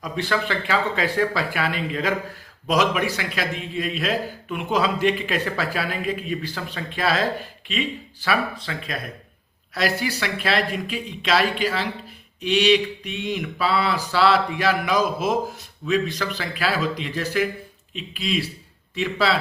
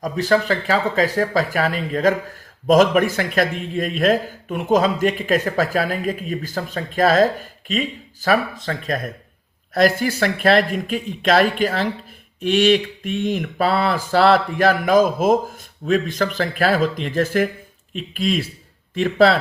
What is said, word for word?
अब विषम संख्याओं को कैसे पहचानेंगे? अगर बहुत बड़ी संख्या दी गई है तो उनको हम देख के कैसे पहचानेंगे कि ये विषम संख्या है कि सम संख्या है? ऐसी संख्याएं जिनके इकाई के अंक एक, तीन, पाँच, सात या नौ हो वे विषम संख्याएं होती हैं। जैसे इक्कीस, तिरपन,